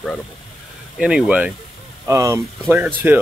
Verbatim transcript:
incredible. Anyway, um, Clarence Hill.